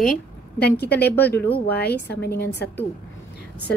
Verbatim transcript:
Okay. Dan kita label dulu y sama dengan satu.